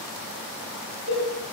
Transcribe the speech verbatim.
(no speech)